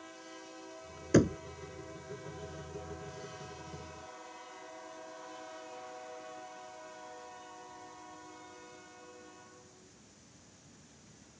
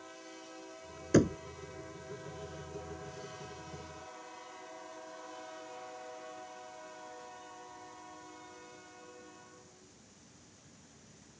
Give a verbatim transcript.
(no speech)